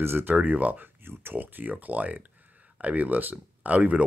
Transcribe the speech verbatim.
his attorney about, you talk to your client. I mean, listen, I don't even know